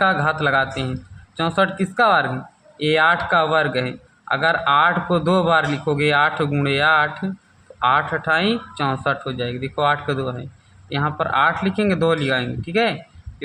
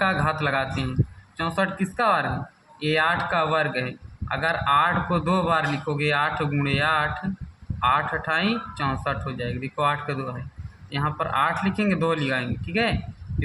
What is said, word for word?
का घात लगाते हैं। चौंसठ किसका वर्ग? ये आठ का वर्ग है। अगर आठ को दो बार लिखोगे, आठ गुणे आठ, तो आठ अठाई चौंसठ हो जाएगी। देखो आठ का दो है, यहाँ पर आठ लिखेंगे, दो लगाएंगे, ठीक है।